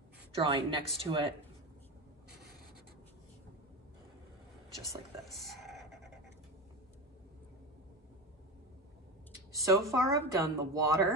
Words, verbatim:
drawing next to it, just like this. So far I've done the water,